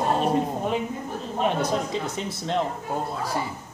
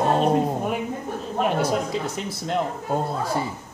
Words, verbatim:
Oh. It's been falling. Yeah, that's why you get the same smell. Oh, I see.